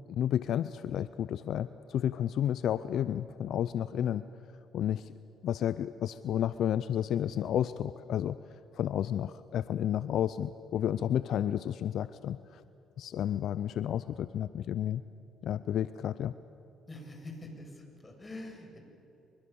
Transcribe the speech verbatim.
nur begrenzt vielleicht gut ist, weil zu viel Konsum ist ja auch eben von außen nach innen und nicht, was ja, was, wonach wir Menschen das sehen, ist ein Ausdruck, also von außen nach, äh, von innen nach außen, wo wir uns auch mitteilen, wie du so schön sagst. Dann. Das ähm, war irgendwie schön ausgedrückt und hat mich irgendwie ja, bewegt gerade, ja.